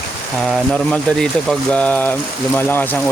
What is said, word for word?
Uh, normal to dito pag uh, lumalakas ang